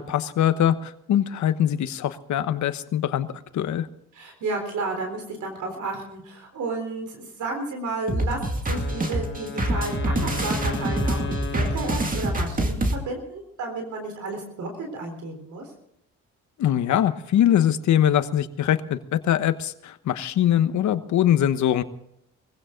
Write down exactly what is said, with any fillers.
Passwörter und halten Sie die Software am besten brandaktuell. Ja klar, da müsste ich dann drauf achten. Und sagen Sie mal, lassen sich diese digitalen Backup-Dateien auch mit Wetter-Apps oder Maschinen verbinden, damit man nicht alles doppelt eingeben muss? Oh ja, viele Systeme lassen sich direkt mit Wetter-Apps, Maschinen oder Bodensensoren